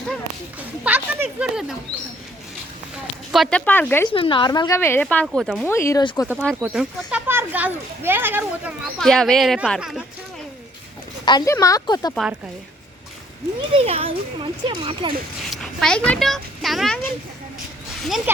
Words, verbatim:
కొత్త park guys, మేము నార్మల్గా వేరే పార్క్ పోతాము, ఈరోజు కొత్త పార్క్ పోతాం. కొత్త పార్క్ కాదు, వేరే దగ్గర పోతాం. యా వేరే పార్క్ అంటే మాకు కొత్త పార్క్ అది. ఇది కాదు, మంచిగా మాట్లాడు. పైకి పెట్టు కెమెరా.